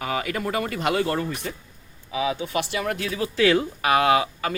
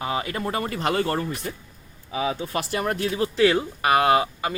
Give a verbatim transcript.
এটা মোটামুটি ভালোই গরম হয়েছে। তো ফার্স্টে আমরা দিয়ে দিব তেল। আমি